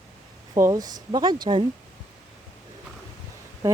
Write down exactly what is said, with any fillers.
Falls. Baka dyan.